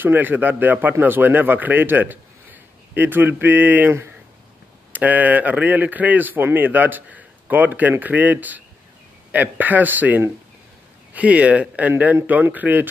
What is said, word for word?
that their partners were never created. It will be uh, really crazy for me that God can create a person here and then don't create